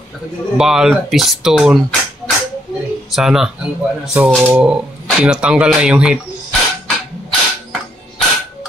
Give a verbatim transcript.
valve, piston, sana. So tinatanggal na yung heat.